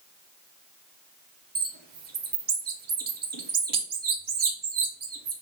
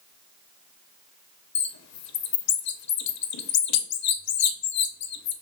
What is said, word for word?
(no speech)